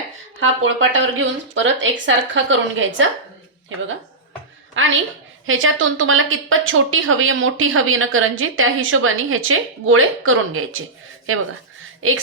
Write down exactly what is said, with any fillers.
हा पोळपाटावर घेऊन परत एकसारखा करून घ्यायचा. हे बघा. आणि ह्याच्यातून तुम्हाला कितपत छोटी हवी आहे मोठी हवी ना करंजी त्या हिशोबाने ह्याचे गोळे करून घ्यायचे. हे बघा. एक